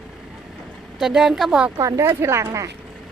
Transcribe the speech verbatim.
จะเดินก็บอกก่อนเด้อทีหลังน่ะ